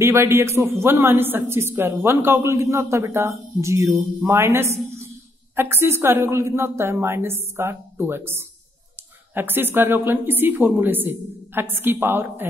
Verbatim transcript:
D by D x of one minus x square, one का अवकलन कितना होता है बेटा जीरो, माइनस एक्स स्क्वायर का अवकलन कितना होता है माइनस का टू एक्स, एक्स स्क्वायर का अवकलन इसी फॉर्मूले से एक्स की पावर